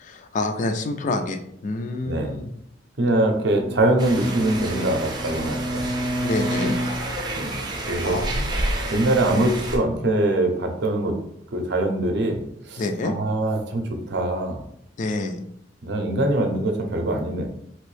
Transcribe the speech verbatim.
아 그냥 심플하게. 네. 음. 그냥 이렇게 자연을 느끼면 되리라 자연을. 네네. 음 그래서 옛날에 아무렇지도 않게 봤던 것 그 자연들이 네. '아 참 좋다.' 네. '그냥 인간이 만든 거 참 별거 아니네.'